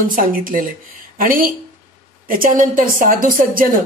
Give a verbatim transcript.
सांगितलेलं आहे. आणि त्याच्यानंतर साधू सज्जन